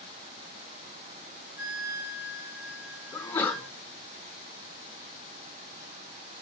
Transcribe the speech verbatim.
(no speech)